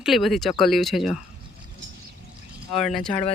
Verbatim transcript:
કેટલી બધી ચકલીઓ છે જો. આવડના ઝાડવા